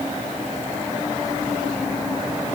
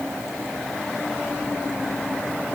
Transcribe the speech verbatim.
(no speech)